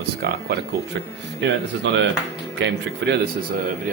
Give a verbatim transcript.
Scar, quite a cool trick. Anyway, this is not a game trick video, this is a video